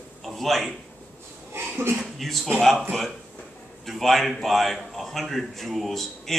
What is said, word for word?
of light, useful output, divided by one hundred joules in